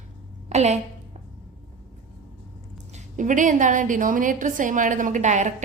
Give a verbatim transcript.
അല്ലേ? ഇവിടെ എന്താണ് ഡിനോമിനേറ്റർ സെയിം ആയിട്ട് നമുക്ക് ഡയറക്റ്റ്